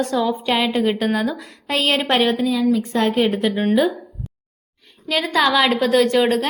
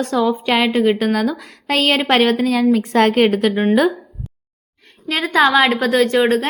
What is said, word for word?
Soft ആയിട്ട് കിട്ടുന്നതും ഈ ഒരു പരുവത്തിന് ഞാൻ മിക്സാക്കി എടുത്തിട്ടുണ്ട്. ഇനി ഒരു തവ അടുപ്പത്ത് വെച്ച് കൊടുക്കുക.